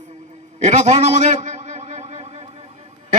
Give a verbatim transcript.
এটা ধরেন আমাদের